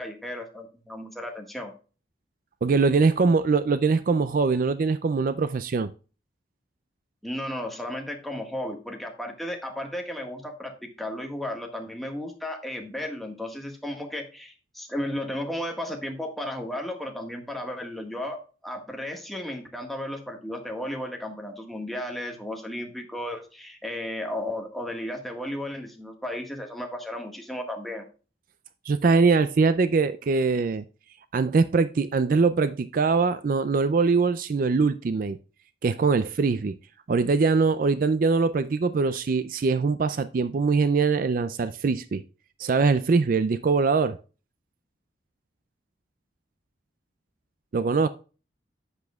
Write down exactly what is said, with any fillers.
callejeros, me llama mucho la atención. Porque lo tienes como, lo, lo tienes como hobby, no lo tienes como una profesión. No, no, solamente como hobby, porque aparte de, aparte de que me gusta practicarlo y jugarlo, también me gusta eh, verlo. Entonces es como que eh, lo tengo como de pasatiempo para jugarlo, pero también para verlo. Yo aprecio y me encanta ver los partidos de voleibol, de campeonatos mundiales, Juegos Olímpicos eh, o, o de ligas de voleibol en distintos países. Eso me apasiona muchísimo también. Eso está genial. Fíjate que, que antes, practi- antes lo practicaba, no, no el voleibol, sino el ultimate, que es con el frisbee. Ahorita ya no, ahorita ya no lo practico, pero sí, sí es un pasatiempo muy genial el lanzar frisbee. ¿Sabes el frisbee, el disco volador? Lo conozco.